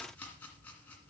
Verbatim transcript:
(no speech)